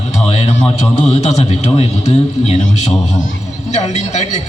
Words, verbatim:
头诶，然后全部到这边周围不得年那么少哈。你讲领导的